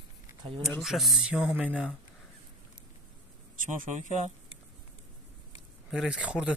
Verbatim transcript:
روش سیاه نه چی ما شوی کرد؟ غیر از که خورده